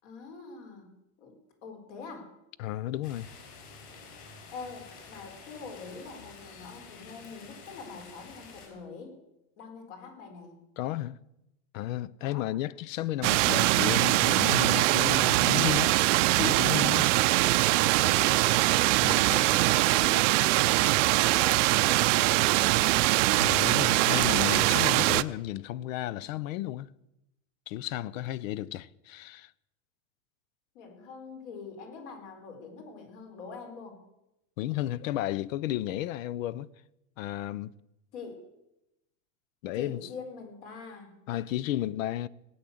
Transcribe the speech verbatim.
À, ồ thế à? À, đúng rồi. Ê, mà cái hồi đấy mà mày nhỏ nhỏ thì nghe nhiều nhất chắc là bài sáu mươi năm cuộc đời ấy. Đăng lên có hát bài này. Có hả? À, ấy mà Có. nhắc chiếc sáu mươi năm cuộc đời thì em em nhìn không ra là sáu mấy luôn á, kiểu sao mà có thể vậy được trời. Nguyễn Hân thì em biết bài nào nổi tiếng nhất của Nguyễn Hân đố em luôn. Nguyễn Hưng hả? Cái bài gì có cái điều nhảy ra em quên mất. À, Chị để em. Chỉ riêng mình ta. À, chỉ riêng mình ta.